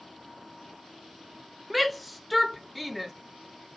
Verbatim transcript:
Mister Penis.